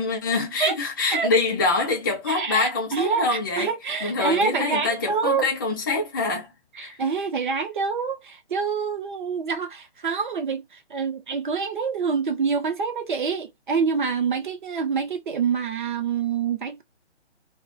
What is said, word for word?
đi đỡ để chụp hết ba concept không vậy? Bình thường Ê, chỉ thấy người ta chụp có cái concept à. Ê, phải ráng chứ chứ do không mình phải uh, ảnh cưới em thấy thường chụp nhiều concept đó chị. Ê, nhưng mà mấy cái mấy cái tiệm mà váy